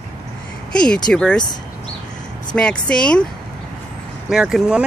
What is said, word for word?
Hey YouTubers, it's Maxine, American Woman.